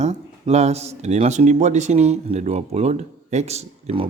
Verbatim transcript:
plus. Jadi langsung dibuat di sini ada dua puluh X lima